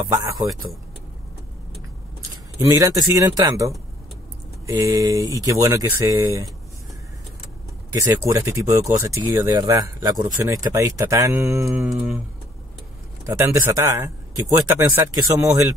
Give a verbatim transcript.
bajo esto. Inmigrantes siguen entrando, eh, y qué bueno que se que se descubra este tipo de cosas, chiquillos. De verdad, la corrupción en este país está tan está tan desatada, ¿eh? que cuesta pensar que somos el